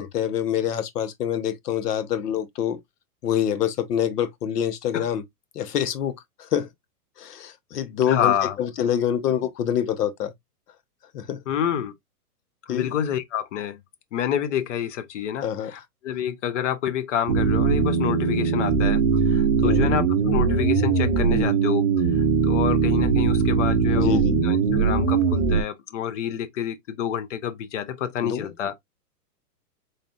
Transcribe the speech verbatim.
होते हैं, अभी मेरे आस-पास के मैं देखता हूँ ज़्यादातर लोग तो वही है, बस अपने एक बार खोल लिया इंस्टाग्राम या फ़ेसबुक भाई दो घंटे हाँ। कब चले गए उनको उनको खुद नहीं पता होता। हुँ। ये बिल्कुल सही कहा आपने। मैंने भी देखा है ये सब चीज़ें ना, हाँ, हाँ। मतलब एक अगर आप कोई भी काम कर रहे हो और एक बस नोटिफ़िकेशन आता है, तो जो है हुँ। ना आप उसको नोटिफ़िकेशन चेक करने जाते हो, तो और कहीं न कहीं उसके बाद जो है वो जी, जी। अ, इंस्टाग्राम कब खुलता है और रील देखते-देखते दो घंटे कब बीत जाते हैं पता नहीं दो चलता।